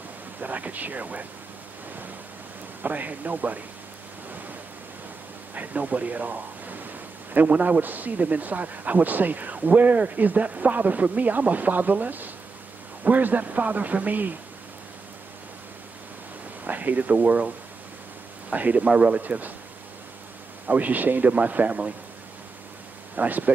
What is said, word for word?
that I could share with. But I had nobody. I had nobody at all. And when I would see them inside, I would say, where is that father for me? I'm a fatherless. Where's that father for me? I hated the world. I hated my relatives. I was ashamed of my family. And I spent